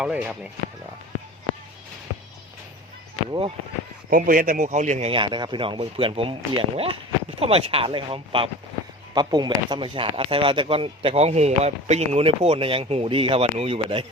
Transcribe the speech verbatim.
เอาเลยครับนี่โอ้ผมไปเห็นแต่มูเขาเลี้ยงอย่างๆนะครับพี่น้องเบิ่งเพื่อนผมเลี้ยงวะธรรมชาติเลยครับปรับปรับปรุงแบบธรรมชาติอาศัยว่าแต่ก่อนแต่ของหูว่าไปยิงงูในโพดนะยังหูดีครับว่าหนูอยู่แบบใด